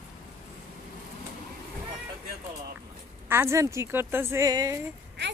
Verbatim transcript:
আজান কি করতেছে?